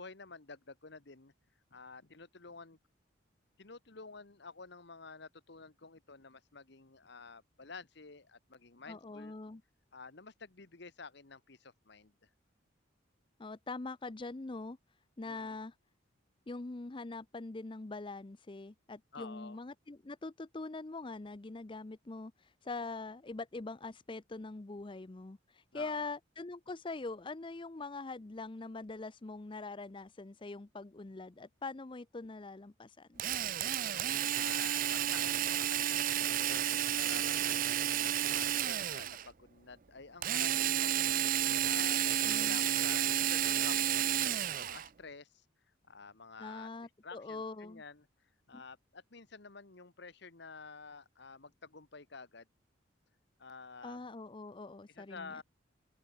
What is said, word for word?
buhay naman, dagdag ko na din, uh, tinutulungan tinutulungan ako ng mga natutunan kong ito na mas maging uh, balanse at maging mindful, uh, na mas nagbibigay sa akin ng peace of mind. Oo, tama ka diyan 'no, na Mm. yung hanapan din ng balanse at yung Oo. mga tin natututunan mo nga na ginagamit mo sa iba't ibang aspeto ng buhay mo. Oo. Kaya tanong ko sa'yo, ano yung mga hadlang na madalas mong nararanasan sa iyong pag-unlad at paano mo ito nalalampasan? Sa pag-unlad ay ang stress, ah, mga Ah, distractions totoo. ganyan, ah, at minsan naman yung pressure na, ah, magtagumpay kaagad. Um, Ah, oo, oo, isa isa rin sa yan.